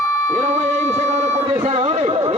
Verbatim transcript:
ఇరవై ఐదు సెకండ్లు పూర్తి చేశారు.